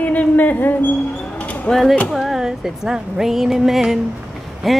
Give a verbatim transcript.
Raining men, well it was, it's not raining men.